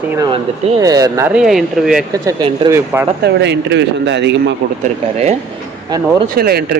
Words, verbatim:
பார்த்தீங்கன்னா வந்துட்டு நிறைய இன்டர்வியூ, எக்கச்சக்க இன்டர்வியூ, படத்தை விட இன்டர்வியூஸ் வந்து அதிகமாக கொடுத்துருக்காரு. அண்ட் ஒரு சில இன்டர்வியூ